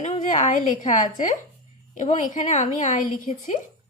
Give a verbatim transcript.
এখানেও যে আই লেখা আছে এবং এখানে আমি আই লিখেছি।